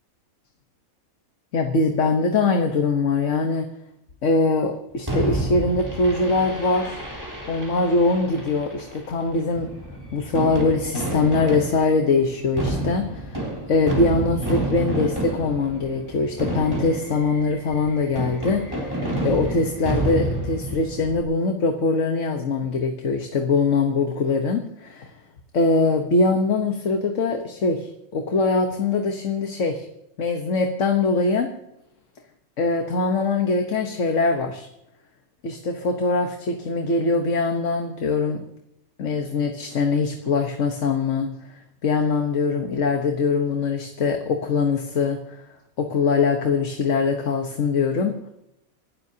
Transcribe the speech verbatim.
Ya biz bende de aynı durum var. Yani e, işte iş yerinde projeler var. Onlar yoğun gidiyor. İşte tam bizim bu sıralar böyle sistemler vesaire değişiyor işte. E, bir yandan sürekli benim destek olmam gerekiyor. İşte pen test zamanları falan da geldi. E, o testlerde, test süreçlerinde bulunup raporlarını yazmam gerekiyor. İşte bulunan bulguların. Ee, bir yandan o sırada da şey okul hayatında da şimdi şey mezuniyetten dolayı e, tamamlamam gereken şeyler var. İşte fotoğraf çekimi geliyor bir yandan diyorum mezuniyet işlerine hiç bulaşmasam mı? Bir yandan diyorum ileride diyorum bunlar işte okul anısı okulla alakalı bir şeylerde kalsın diyorum.